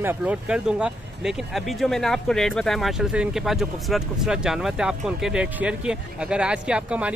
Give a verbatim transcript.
मैं अपलोड कर दूंगा। लेकिन अभी जो मैंने आपको रेट बताया माशाल्लाह से इनके पास जो खूबसूरत खूबसूरत जानवर थे आपको उनके रेट शेयर किए। अगर आज की आपको हमारी